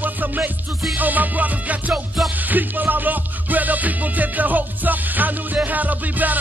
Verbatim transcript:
What's amazed to see all my brothers got choked up. People are off where the people get their hopes up. I knew they had to be better.